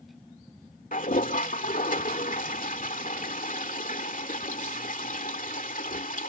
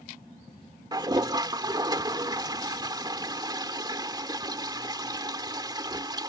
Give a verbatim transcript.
(no speech)